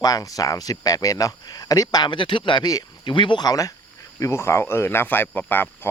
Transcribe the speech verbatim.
กว้างสามสิบแปดเมตรเนาะอันนี้ป่ามันจะทึบหน่อยพี่อยู่วิวภูเขานะวิวภูเขาเออน้ำไฟประปาพอ